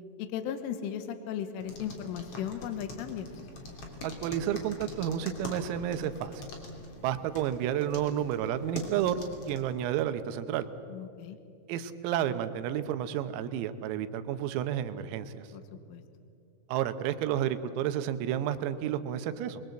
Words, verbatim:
¿Y qué tan sencillo es actualizar esa información cuando hay cambios? Actualizar contactos en un sistema S M S es fácil. Basta con enviar el nuevo número al administrador, quien lo añade a la lista central. Ok, Es clave mantener la información al día para evitar confusiones en emergencias. por supuesto. Ahora, ¿crees que los agricultores se sentirían más tranquilos con ese acceso?